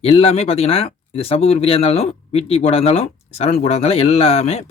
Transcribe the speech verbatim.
எல்லாமே பார்த்தீங்கன்னா இந்த சப் உறுப்பியாக இருந்தாலும், விடி போட இருந்தாலும், சரௌண்ட் போட இருந்தாலும் எல்லாமே